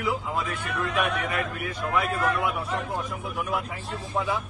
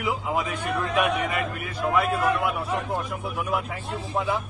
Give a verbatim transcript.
আমাদের শিডিউলটা day night মিলিয়ে সবাইকে ধন্যবাদ, অসংখ্য অসংখ্য ধন্যবাদ। Thank you মুম্পাদা।